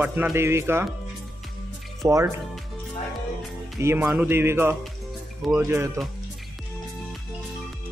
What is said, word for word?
पटना देवी का फोर्ट, ये मानू देवी का वो जो है तो